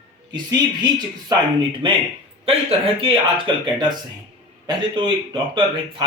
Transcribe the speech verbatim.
किसी भी चिकित्सा यूनिट में कई तरह के आजकल कैडर्स हैं। पहले तो एक डॉक्टर, एक